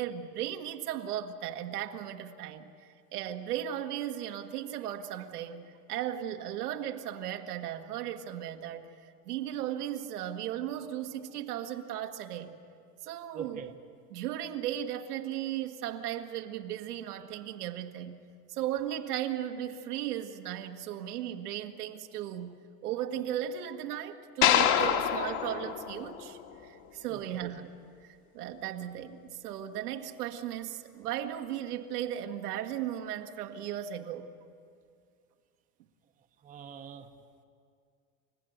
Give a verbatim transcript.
Their brain needs some work that, at that moment of time. Uh, brain always, you know, thinks about something. I have l- learned it somewhere that I have heard it somewhere that we will always, uh, we almost do sixty thousand thoughts a day. So Okay. during day, definitely sometimes we'll be busy not thinking everything. So only time we will be free is night. So maybe brain thinks to overthink a little at the night to make the small problems huge. So Okay. yeah. Well, that's the thing. So the next question is, why do we replay the embarrassing moments from years ago? Uh,